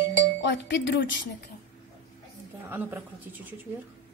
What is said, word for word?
От, підручники. А ну прокрути чуть-чуть вверх.